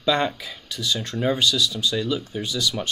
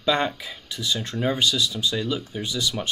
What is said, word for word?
back to the central nervous system, say, look, there's this much